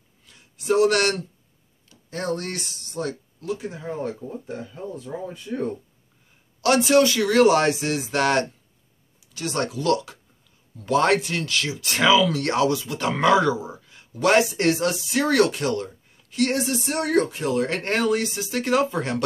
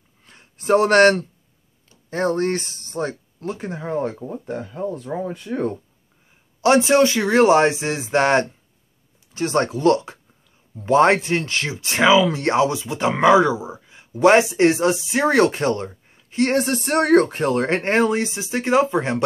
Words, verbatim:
So then, Annalise like looking at her like, what the hell is wrong with you? Until she realizes that, she's like, look, why didn't you tell me I was with a murderer? Wes is a serial killer. He is a serial killer, and Annalise is sticking up for him. But